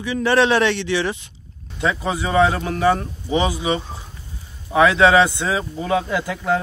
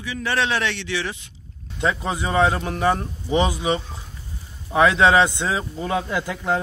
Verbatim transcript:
Bugün nerelere gidiyoruz? Tekkoz yol ayrımından Gozluk, Ayderesi, Bulak etekleri